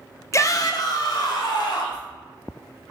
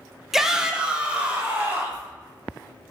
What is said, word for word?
(no speech)